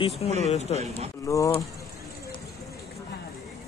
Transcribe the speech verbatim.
తీసుకుని కూడా వేస్ట్.